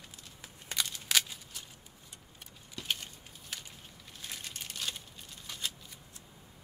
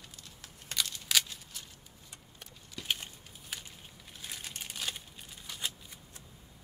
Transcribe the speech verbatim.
(no speech)